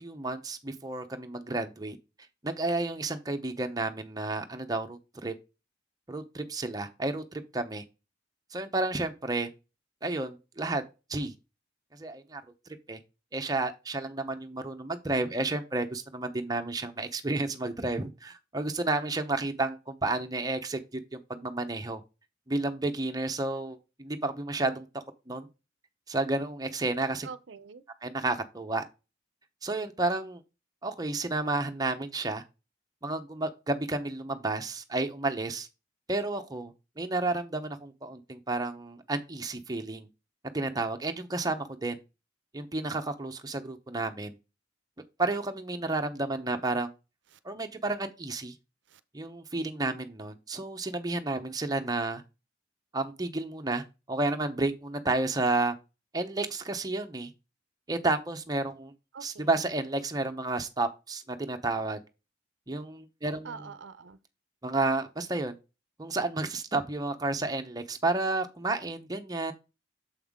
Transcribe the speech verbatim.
Few months before kami mag-graduate, nag-aya yung isang kaibigan namin na ano daw road trip, road trip sila ay road trip kami. So yun parang siyempre, ayun lahat G, kasi ayun nga road trip, eh. Eh, siya siya lang naman yung marunong mag-drive, eh, siyempre gusto naman din namin siyang ma-experience mag-drive or gusto namin siyang makitang kung paano niya i-execute yung pagmamaneho bilang beginner. So, hindi pa kami masyadong takot nun sa ganoong eksena kasi Okey. sa'min nakakatuwa. So yun parang, okey sinamahan namin siya, mga guma gabi kami lumabas ay umalis, pero ako may nararamdaman akong kaunting parang uneasy feeling na tinatawag and yung kasama ko din, yung pinaka ka-close ko sa grupo namin, pa pareho kaming may nararamdaman na parang or medyo parang uneasy yung feeling namin nun. So sinabihan namin sila na, um, tigil muna o kaya naman break muna tayo sa N LEX kasi yun, eh. Eh, tapos merong 'di ba Okey. sa N LEX merong mga stops na tinatawag, yung Oo, merong oo. mga basta yun, kung saan magso-stop yung mga car sa N LEX para kumain, ganyan.